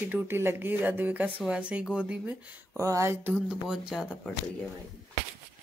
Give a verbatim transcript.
की ड्यूटी लगी अद्विका सुबह से ही गोदी में, और आज धुंध बहुत ज्यादा पड़ रही है भाई।